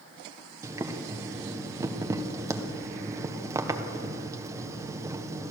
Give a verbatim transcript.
(no speech)